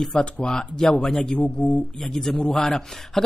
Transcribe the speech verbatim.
ifatwa ry'abo banyagihugu yagizemo uruhara.